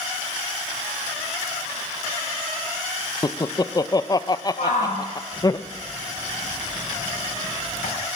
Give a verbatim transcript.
(no speech)